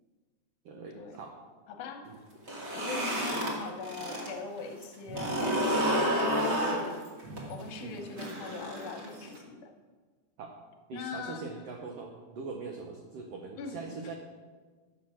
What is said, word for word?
对，好，好吧，好的，给了我一些，我会试着去跟他聊一聊这个事情的。好，你尝试先告诉我，如果没有什么事，我们下一次再。